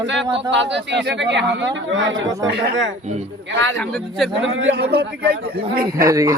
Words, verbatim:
Hmm.